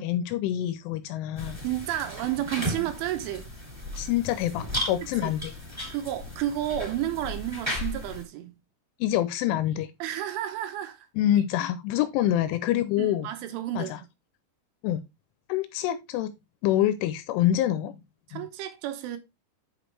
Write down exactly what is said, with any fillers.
엔초비 그거 있잖아. 진짜 완전 감칠맛 쩔지? 진짜 대박. 그거 없으면 안 돼. 그거 그거 없는 거랑 있는 거랑 진짜 다르지? 이제 없으면 안 돼. 진짜 무조건 넣어야 돼. 그 그리고 맛에 적응돼. 맞아. 어. 참치 액젓 넣을 때 있어? 언제 넣어? 참치 액젓을